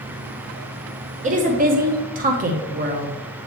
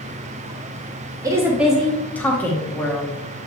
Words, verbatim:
It is a busy, talking world.